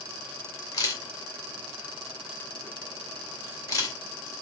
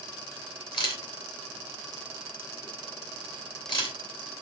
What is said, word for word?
(no speech)